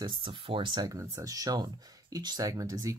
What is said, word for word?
consists of four segments as shown. Each segment is equal